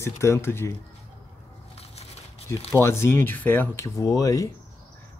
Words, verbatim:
Esse tanto de, de pozinho de ferro que voou aí.